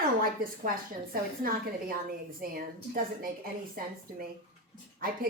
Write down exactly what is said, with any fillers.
I don't like this question, so it's not going to be on the exam. It doesn't make any sense to me. I picked